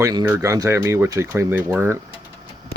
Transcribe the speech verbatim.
pointing their guns at me, which they claim they weren't.